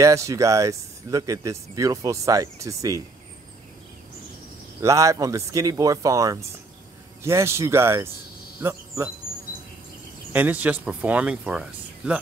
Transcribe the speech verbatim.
Yes, you guys, look at this beautiful sight to see. Live on the Skinny Boy Farms. Yes, you guys, look, look. And it's just performing for us. Look.